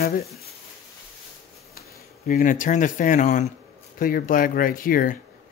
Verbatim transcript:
Have it. You're going to turn the fan on, put your blag right here,